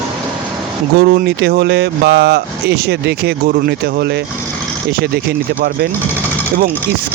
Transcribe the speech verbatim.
গরু নিতে হলে বা এসে দেখে গরু নিতে হলে এসে দেখে নিতে পারবেন এবং